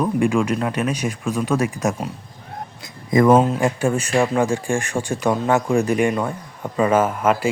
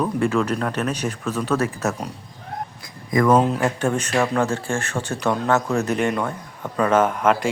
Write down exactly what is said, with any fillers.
ভিডিওটি না টেনে শেষ পর্যন্ত দেখতে থাকুন। এবং একটা বিষয় আপনাদেরকে সচেতন না করে দিলেই নয়, আপনারা হাটে